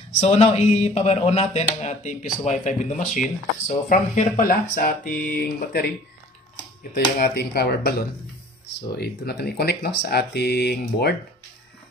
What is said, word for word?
So now, i-power on natin ang ating Piso Wi-Fi window machine. So from here pala sa ating battery, ito yung ating power balloon. So ito natin i-connect no, sa ating board.